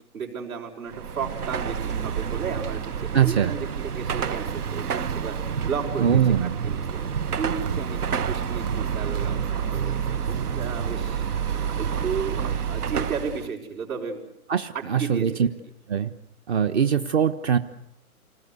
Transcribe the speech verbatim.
দেখলাম যে আমার কোনো একটা ফ্রড ট্রান্সেকশন হবে বলে আমার হচ্ছে ওই আচ্ছা। ট্রান্সেকশনটাকে আসলে ক্যানসেল করে দিয়েছে বা ব্লক করে দিয়েছে ও! কার্ড থেকে। এই হচ্ছে আমি বেশ খানিক মিসাইল যা বেশ একটু আ চিন্তারই বিষয় ছিল। তবে আস আটকে আসলেই দিয়েছে চিন্তার আরকি। বিষয়। আ এই যে ফ্রড ট্রান